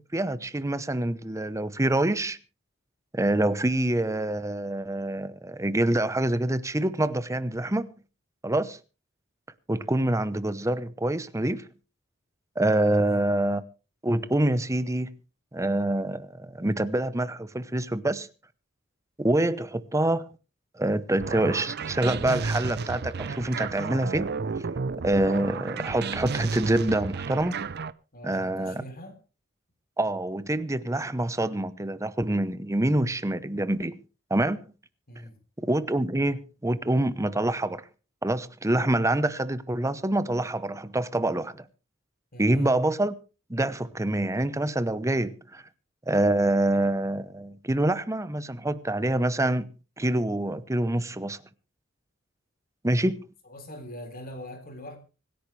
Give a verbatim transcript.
فيها هتشيل مثلا ال- لو في رايش، آه، لو في آه، جلد او حاجه زي كده تشيله، تنضف يعني اللحمه خلاص، وتكون من عند جزار كويس نظيف. آه وتقوم يا سيدي آه متبلها بملح وفلفل اسود بس، وتحطها، آه ت- ت- تشغل بقى الحله بتاعتك او شوف انت هتعملها فين. آه حط حط حته زبده محترمه. وأفتش اه فيها. آه، وتدي اللحمه صدمه كده، تاخد من اليمين والشمال الجنبين، تمام. مم. وتقوم ايه وتقوم مطلعها بره. خلاص اللحمه اللي عندك خدت كلها صدمه، طلعها بره، حطها في طبق لوحدها. تجيب بقى تمام. بصل ضعف الكميه، يعني انت مثلا لو جايب آه كيلو لحمه، مثلا حط عليها مثلا كيلو كيلو ونص بصل، ماشي. بصل ده ده لو آكل لوحده.